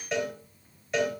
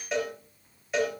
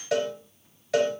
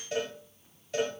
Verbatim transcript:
(no speech)